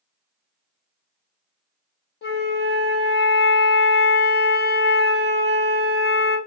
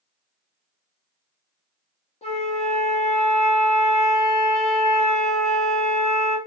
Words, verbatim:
(no speech)